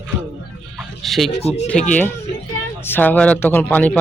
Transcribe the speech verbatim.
সেই কূপ থেকে সাহাবারা তখন পানি